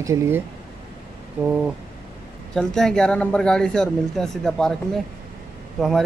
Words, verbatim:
के लिए। तो चलते हैं ग्यारह नंबर गाड़ी से और मिलते हैं सीधा पार्क में। तो हमारे